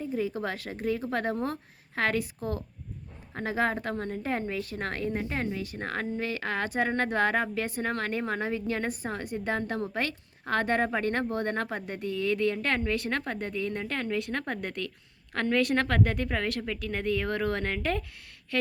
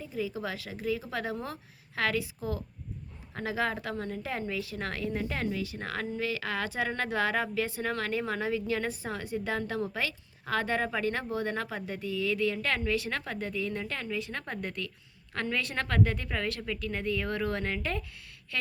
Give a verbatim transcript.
అంటే గ్రీకు భాష. గ్రీకు పదము హారిస్కో అనగా అర్థం అనంటే అన్వేషణ. ఏంటంటే అన్వేషణ అన్వే ఆచరణ ద్వారా అభ్యసనం అనే మనోవిజ్ఞాన సిద్ధాంతముపై ఆధారపడిన బోధనా పద్ధతి. ఏది అంటే అన్వేషణ పద్ధతి. ఏంటంటే అన్వేషణ పద్ధతి. అన్వేషణ పద్ధతి ప్రవేశపెట్టినది ఎవరు అని అంటే